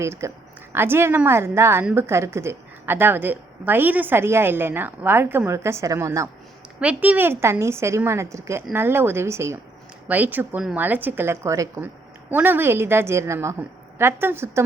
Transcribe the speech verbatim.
இருக்குது. அஜீரணமாக இருந்தால் அன்பு கருக்குது. அதாவது வயிறு சரியாக இல்லைன்னா வாழ்க்கை முழுக்க சிரமம்தான். வெட்டிவேர் தண்ணி செரிமானத்திற்கு நல்ல உதவி செய்யும். வயிற்றுப்புண் மலச்சிக்கலை குறைக்கும். உணவு எளிதாக ஜீரணமாகும். ரத்தம் சுத்தம்